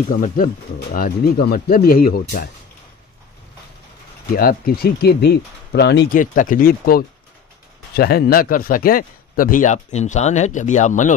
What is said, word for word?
का मतलब आदमी का मतलब यही होता है कि आप किसी के भी प्राणी के तकलीफ को सहन न कर सकें, तभी आप इंसान हैं, तभी आप मनुष्य